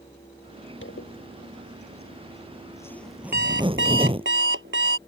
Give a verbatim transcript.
(no speech)